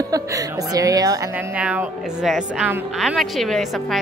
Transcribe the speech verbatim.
the cereal, and then now is this. Um, I'm actually really surprised